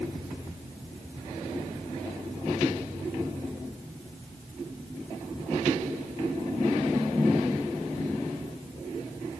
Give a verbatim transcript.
(no speech)